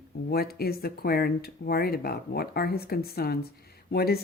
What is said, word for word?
What is the querent worried about? What are his concerns? What is